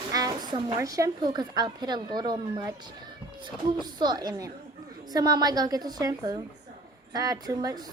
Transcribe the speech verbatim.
add some more shampoo because I'll put a little much too salt in it. So Mom, I go get the shampoo. I add too much